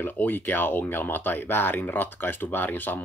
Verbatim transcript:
oikeaa ongelmaa tai väärin ratkaistu, väärin